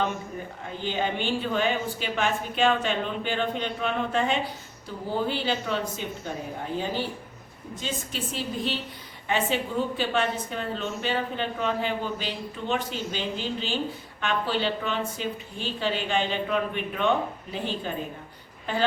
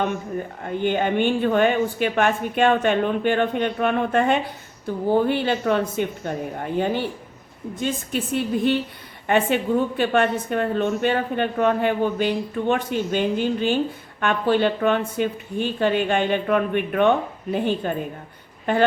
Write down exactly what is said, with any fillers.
ये अमीन जो है उसके पास भी क्या होता है, लोन पेयर ऑफ इलेक्ट्रॉन होता है, तो वो भी इलेक्ट्रॉन शिफ्ट करेगा। यानी जिस किसी भी ऐसे ग्रुप के पास जिसके पास लोन पेयर ऑफ इलेक्ट्रॉन है वो बेन टुवर्ड्स ही बेंजीन रिंग आपको इलेक्ट्रॉन शिफ्ट ही करेगा, इलेक्ट्रॉन विड्रॉ नहीं करेगा। पहला